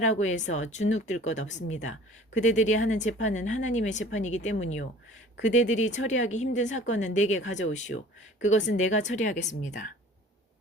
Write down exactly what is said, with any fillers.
라고 해서 주눅들 것 없습니다. 그대들이 하는 재판은 하나님의 재판이기 때문이요. 그대들이 처리하기 힘든 사건은 내게 가져오시오. 그것은 내가 처리하겠습니다.